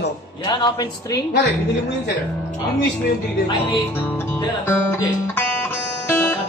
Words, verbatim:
Yan, open string. Nga rin, binili mo yun, sir. Yung mismo yung binili mo. Ay, hindi. Hindi.